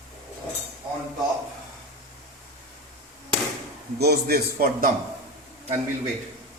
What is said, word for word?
On top goes this for dum, and we'll wait.